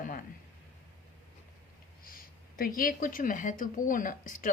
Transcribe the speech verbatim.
समान। तो ये कुछ महत्वपूर्ण